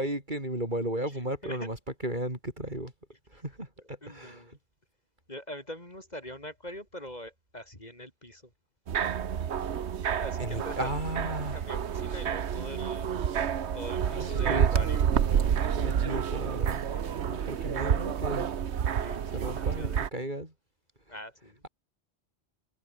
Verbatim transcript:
ahí que ni me lo, me lo voy a fumar, pero nomás para que vean que traigo. A mí también me gustaría un acuario, pero así en el piso. Así que entre ah. a mi oficina y todo el, todo el piso del acuario. Porque no, se rompa, que caigas. Ah, sí.